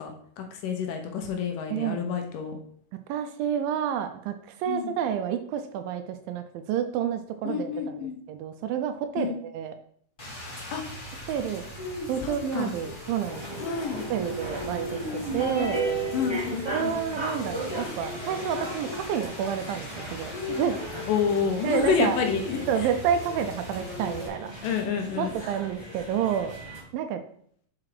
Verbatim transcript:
か、学生時代とかそれ以外でアルバイト。私は学生時代はいっこしかバイトしてなくて、ずっと同じところでやってたんですけど、それがホテルで、あ、ホテル、東京にある、そうなんですよ。ホテルでバイトしてて、それはなんだろう、やっぱ最初私カフェに憧れたんですよ、すごい。おお、で、やっぱり。そう、絶対カフェで働きたいみたいな、思ってたんですけど、なんか、